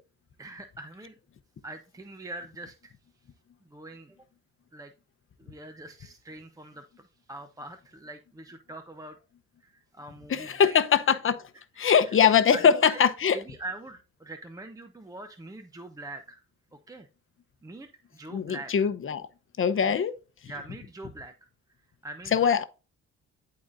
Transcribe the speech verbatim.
I mean, I think we are just going like we are just straying from the pr- our path. Like we should talk about our movies. Like Yeah, but I would say maybe I would recommend you to watch Meet Joe Black. Okay, Meet Joe me Black. too. Blah. Okay. Yeah, Meet Joe Black. I mean, So what?